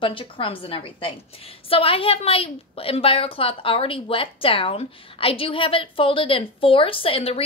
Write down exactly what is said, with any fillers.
bunch of crumbs and everything. So I have my EnviroCloth already wet down. I do have it folded in fours, and the